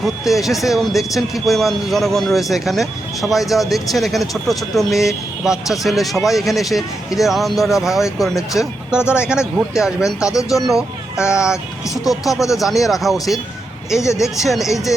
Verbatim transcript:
ঘুরতে এসেছে এবং দেখছেন কি পরিমাণ জনগণ রয়েছে এখানে। সবাই যারা দেখছেন এখানে ছোট্ট ছোট্ট মেয়ে বাচ্চা ছেলে সবাই এখানে এসে ঈদের আনন্দটা ভাগাভাগি করে নিচ্ছে। আপনারা যারা এখানে ঘুরতে আসবেন তাদের জন্য কিছু তথ্য আপনাদের জানিয়ে রাখা উচিত। এই যে দেখছেন এই যে